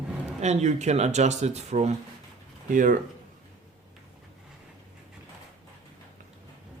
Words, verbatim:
and you can adjust it from here